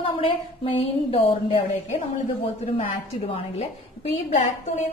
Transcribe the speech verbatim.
നമ്മുടെ മെയിൻ ഡോറിന്റെ അവിടെയൊക്കെ നമ്മൾ ഇതുപോലത്തെ ഒരു മാറ്റ് ഇടുവാണെങ്കിൽ ഇപ്പൊ ഈ ബ്ലാക്ക് തുണി